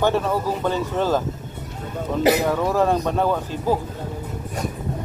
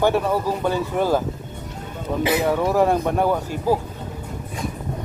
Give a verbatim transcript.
Pada na ugong Valenzuela, Kondoy Aurora ng Banawa, Cebu.